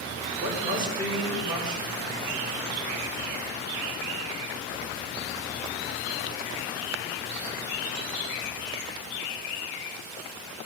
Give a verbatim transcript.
What must be, must be.